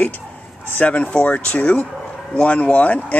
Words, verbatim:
seven four two one one.